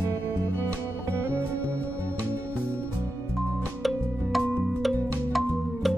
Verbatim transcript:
(no speech)